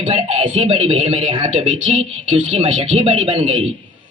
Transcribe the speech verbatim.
पर ऐसी बड़ी भीड़ मेरे हाथों बेची कि उसकी मशक ही बड़ी बन गई।